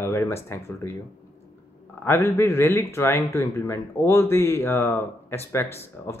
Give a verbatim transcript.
uh, very much thankful to you. I will be really trying to implement all the uh, aspects of the